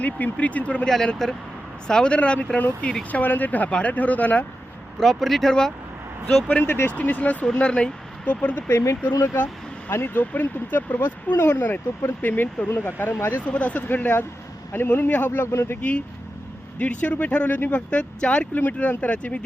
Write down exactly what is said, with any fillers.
पिंपरी चिंचवडमध्ये आल्यानंतर सावधान राहा मित्रांनो की रिक्षावाल्यांचे भाडं ठरवताना प्रॉपरली ठरवा. जोपर्यंत डेस्टिनेशनला सोडणार नाही तोपर्यंत पेमेंट करू नका आणि जोपर्यंत तुमचा प्रवास पूर्ण होणार नाही तोपर्यंत पेमेंट करू नका. कारण माझ्यासोबत असंच घडलं आहे आज आणि म्हणून मी हा ब्लॉग बनवतो की दीडशे रुपये ठरवले होते फक्त चार किलोमीटर अंतराचे मी